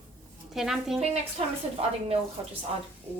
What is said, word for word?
थे नाम thing. I think next time instead of adding milk, I'll just add